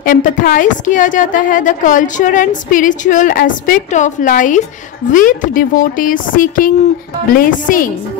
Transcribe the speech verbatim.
Empathise किया जाता है the culture and spiritual aspect of life with devotees seeking blessing.